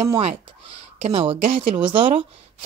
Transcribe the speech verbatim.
التجمعات. كما وجهت الوزارة